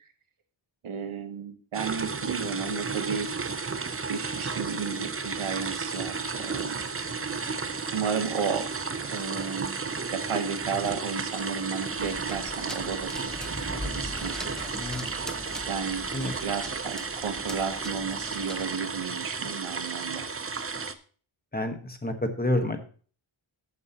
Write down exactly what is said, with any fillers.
Eee, beğenmek istiyorum. Onda tabii geçmişte uzun bir hikâyemiz var. Eee, umarım o, eee, yapay zekâlar o insanları manipüle etmez. Hani o da olabilir çünkü öyle sıkıntı yaşanıyor. Yani, eee, biraz belki kontrol altında olması iyi olabilir diye düşünüyorum aynı anda. Ben sana katılıyorum.